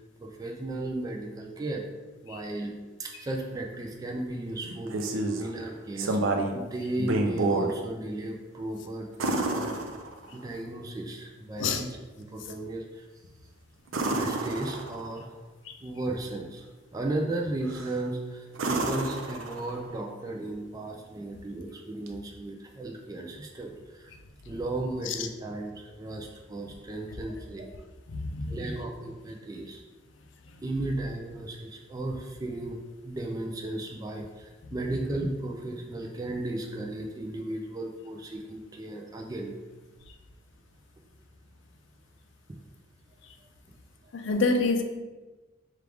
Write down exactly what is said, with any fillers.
professional medical care. While such practice can be useful This in is minor case, somebody they being may bored. also delay proper diagnosis. Balance hypotension stays or worsens. Another reason people avoid doctor in past negative experience with healthcare system. Long waiting times, rushed consistency, lack of empathy, diagnosis, or feeling dimensions by medical professional can discourage individual for seeking care again. Another reason